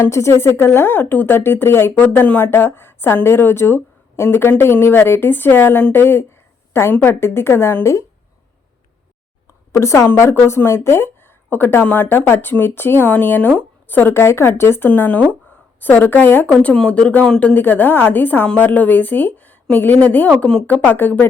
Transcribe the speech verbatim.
Lunch చేసే కల్లా two thirty three అయిపోద్ది అనమాట సండే రోజు. ఎందుకంటే ఇన్ని వెరైటీస్ చేయాలంటే టైం పట్టిద్ది కదా అండి. ఇప్పుడు సాంబార్ కోసం అయితే ఒక టమాటా, పచ్చిమిర్చి, ఆనియను, సొరకాయ కట్ చేస్తున్నాను. సొరకాయ కొంచెం ముదురుగా ఉంటుంది కదా, అది సాంబార్లో వేసి మిగిలినది ఒక ముక్క పక్కకు పెట్టి